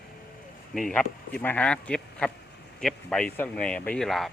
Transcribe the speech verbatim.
นี่ครับที่มาหาเก็บครับเก็บใบสะแหน่ใบหลาบ